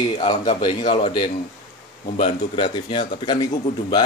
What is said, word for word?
Alangkah baiknya kalau ada yang membantu kreatifnya, tapi kan niku kudu